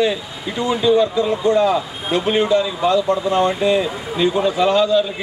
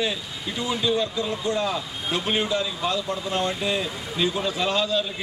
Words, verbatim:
ఇటువంటి వర్కర్లకు కూడా డబ్బులు ఇవ్వడానికి బాధపడుతున్నామంటే నీకున్న సలహాదారులకి